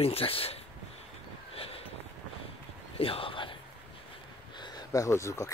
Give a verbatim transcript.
Princesz. Jó van. Behozzuk a